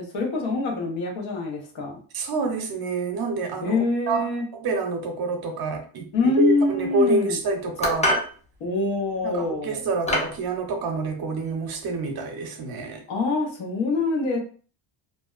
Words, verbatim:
それこそ音楽の都じゃないですか。そうですね。なんで、あへの、オペラえ。オペラのところとか行っうーて、多分レコーディングしん。たりとか、おなんかオーケストお。ラとかピアノとかのレコーディングもしてるみたいですね。ああ、そうなんで